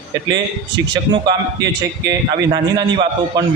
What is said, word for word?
એટલે શિક્ષકનું કામ એ છે કે આવી નાની નાની વાતો પણ